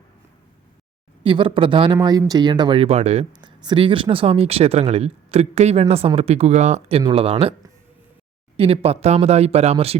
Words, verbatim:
ഇവർ പ്രധാനമായും ചെയ്യേണ്ട വഴിപാട് ശ്രീകൃഷ്ണസ്വാമി ക്ഷേത്രങ്ങളിൽ തൃക്കൈവെണ്ണ സമർപ്പിക്കുക എന്നുള്ളതാണ്. ഇനി പത്താമതായി പരാമർശിക്കുന്നത്